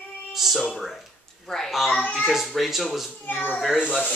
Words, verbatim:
sobering. Right. Um, because Rachel was, we were very lucky